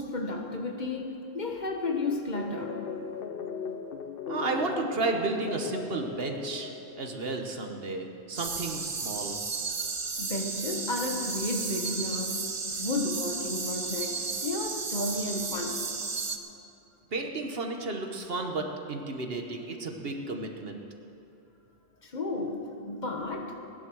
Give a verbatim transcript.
productivity, they help reduce clutter. Uh, I want to try building a simple bench as well someday. Something small. Benches are a great beginner woodworking project. They are sturdy and fun. Painting furniture looks fun but intimidating. It's a big commitment. True, but